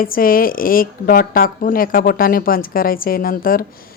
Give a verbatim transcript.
एक डॉट टाकून एका बोटाने पंच करायचे. नंतर